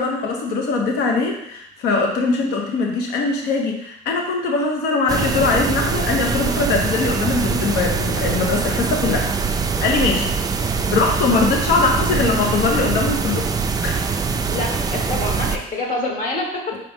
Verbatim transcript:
انا خلصت الدراسه رديت عليه فقلت له مش انت قلت لي ما تجيش؟ انا مش هاجي، انا كنت بهزر ومعرفش. قلت له عايز نحن؟ قال لي قلت له بكره تعتذري قدام المدرسه الحصه كلها. قال لي ماشي. رحت وما رضيتش اقعد اعتذر الا لما اعتذر لي قدام الكل. لا طبعا معاك، محتاجه تعذر معانا.